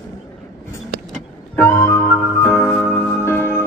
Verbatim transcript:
(no speech)